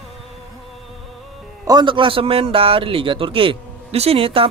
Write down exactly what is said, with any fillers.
Oh, untuk klasemen dari Liga Turki. Di sini tampak